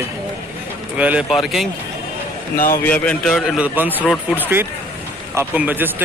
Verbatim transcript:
valet parking. Now we have entered into the Bunce Road Food Street. आपको Majestic